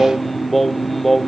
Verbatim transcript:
Boom, boom, boom.